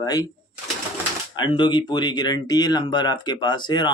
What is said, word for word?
भाई अंडों की पूरी गारंटी है, नंबर आपके पास है।